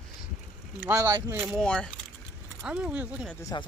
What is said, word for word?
my life meaning more. I remember we was looking at this house.